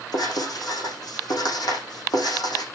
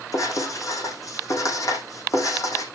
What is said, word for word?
(no speech)